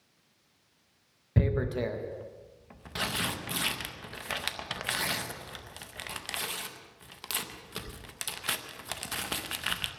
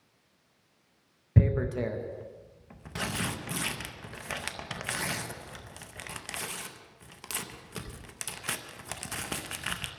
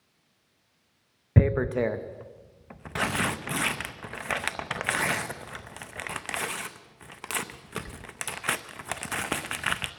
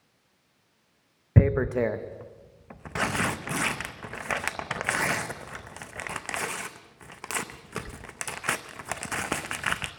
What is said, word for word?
Paper tear.